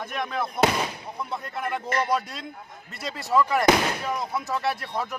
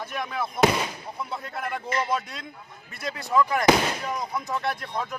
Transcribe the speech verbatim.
আজি আমি অসমবাসীৰ কাৰণে এটা গৌৰৱৰ দিন। বিজেপি চৰকাৰে অসম চৰকাৰে যি